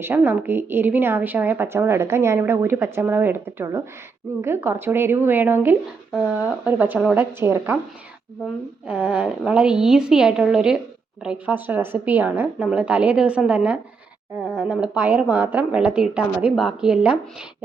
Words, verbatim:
ശേഷം നമുക്ക് എരിവിന് ആവശ്യമായ പച്ചമുളക് എടുക്കാം. ഞാനിവിടെ ഒരു പച്ചമുളക് എടുത്തിട്ടുള്ളൂ. നിങ്ങൾക്ക് കുറച്ചുകൂടെ എരിവ് വേണമെങ്കിൽ ഒരു പച്ചമുളക് കൂടെ ചേർക്കാം. അപ്പം വളരെ ഈസി ആയിട്ടുള്ളൊരു ബ്രേക്ക്ഫാസ്റ്റ് റെസിപ്പിയാണ്. നമ്മൾ തലേ ദിവസം തന്നെ നമ്മൾ പയർ മാത്രം വെള്ളത്തിൽ ഇട്ടാൽ മതി. ബാക്കിയെല്ലാം